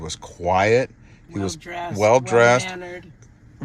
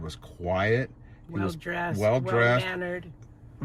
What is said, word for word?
was quiet. He well was dressed, well dressed, well mannered.